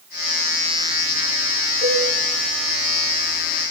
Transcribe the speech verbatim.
(no speech)